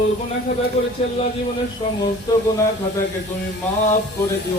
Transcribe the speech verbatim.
গুনাহ খাতা করেছি আল্লাহ, জীবনের সমস্ত গুনাহ খাতাকে তুমি মাফ করে দিও।